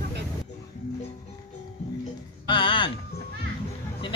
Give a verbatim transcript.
An.